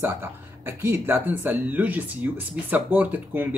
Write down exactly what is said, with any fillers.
اكيد لا تنسى اللوجيس يو اس بي سبورت تكون